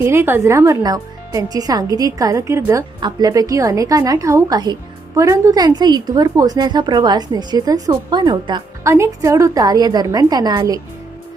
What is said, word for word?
पाटील एक अजरामर नाव. त्यांची सांगीतिक कारकीर्द आपल्यापैकी अनेकांना ठाऊक आहे, परंतु त्यांचा इथवर पोहोचण्याचा प्रवास निश्चितच सोपा नव्हता. अनेक चढ उतार या दरम्यान त्यांना आले.